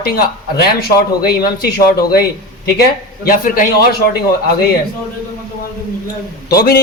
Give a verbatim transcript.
RAM short हो गई, MMC short हो गई, ठीक है, या फिर कहीं और शॉर्टिंग आ गई है तो भी नहीं